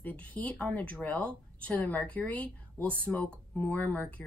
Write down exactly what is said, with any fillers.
the heat on the drill to the mercury will smoke more mercury